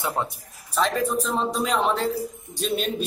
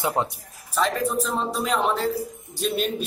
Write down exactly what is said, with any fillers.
পাচ্ছে। সাইবার জোটসের মাধ্যমে আমাদের যে মেন